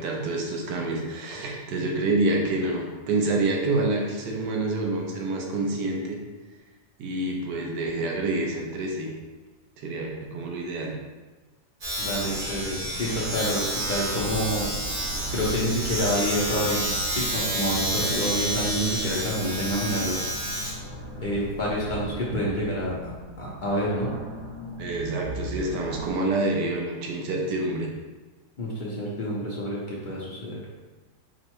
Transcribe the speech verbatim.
todos estos cambios. Entonces yo creería que no, pensaría que ojalá que el ser humano se vuelva un ser más consciente y pues deje de agredirse entre sí, sería como lo ideal. Vale, pues sí, total, total, como creo que ni siquiera había todavía, sí, como nosotros diez años ni siquiera estamos de imaginar eh, varios casos que pueden llegar a, a, a ver, ¿no? Exacto, sí, estamos como a la deriva, mucha incertidumbre. Mucha incertidumbre sobre qué pueda suceder.